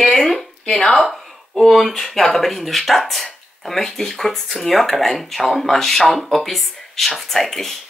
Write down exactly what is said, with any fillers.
Genau. Und ja, da bin ich in der Stadt. Da möchte ich kurz zu New York reinschauen. Mal schauen, ob ich es schaffe zeitlich.